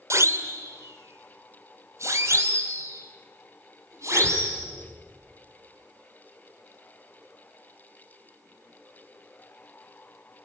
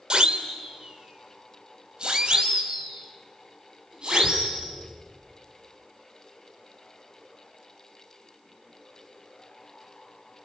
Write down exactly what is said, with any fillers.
(no speech)